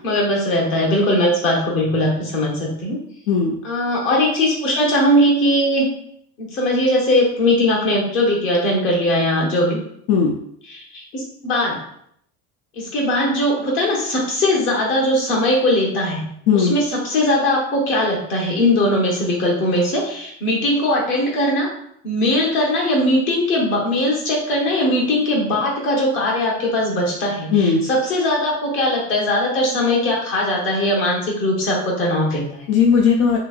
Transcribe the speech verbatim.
मगर बस रहता है। बिल्कुल, मैं इस बात को बिल्कुल आपकी समझ सकती हूँ। हुँ। अ, और एक चीज़ पूछना चाहूँगी कि समझिए जैसे मीटिंग आपने जो भी किया अटेंड कर लिया या जो भी, हुँ। इसके बाद इसके बाद जो होता है ना सबसे ज़्यादा जो समय को लेता है, हुँ। उसमें सबसे ज़्यादा आपको क्या लगता है इन दोनों में से विकल्पों में से? मीटिंग को अटेंड करना, मेल करना या मीटिंग के ब मेल्स चेक करना या मीटिंग के बाद का जो कार्य आपके पास बचता है, हुँ। सबसे ज़्यादा आपको क्या लगता है ज़्यादातर समय क्या खा जाता है या मानसिक रूप से आपको तनाव देता है? जी, मुझे तो